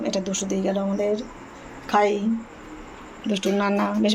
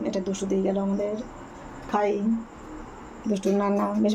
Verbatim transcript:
এটা দুশো দিয়ে গেল আমাদের। খাই দুষ্টু নানা বেশ